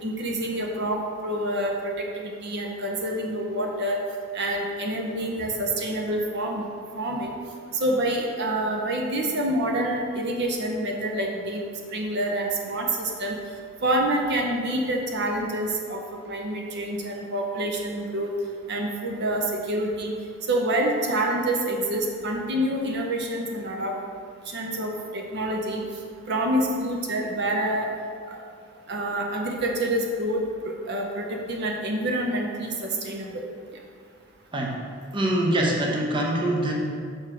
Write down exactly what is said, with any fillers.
increasing your crop pro- uh, productivity and conserving the water and enabling the sustainable farm, farming. So by uh, by this uh, modern irrigation method like deep sprinkler and smart system, farmer can meet the challenges of uh, climate change and population growth and food uh, security. So while challenges exist, continue innovations and adoptions of technology promise future where uh, uh, agriculture is pro- pro- uh, protective and environmentally sustainable. Yeah. Fine. Mm, yes, uh, to conclude then,